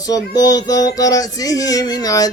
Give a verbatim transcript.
صبوا فوق رأسه من عذاب